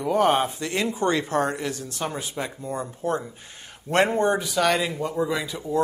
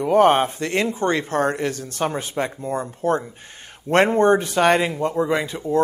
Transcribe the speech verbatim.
off, the inquiry part is in some respect more important. When we're deciding what we're going to order